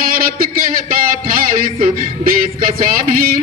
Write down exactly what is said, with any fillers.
भारत कहता था इस देश का स्वाभिमान